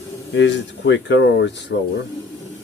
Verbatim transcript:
Is it quicker or it's slower?